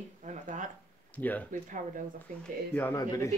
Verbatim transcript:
and like that. Yeah. With Paradox, I think it is. Yeah, I know, but it,